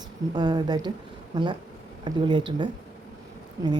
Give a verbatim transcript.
ഇതായിട്ട് നല്ല അടിപൊളിയായിട്ടുണ്ട്. ഇങ്ങനെ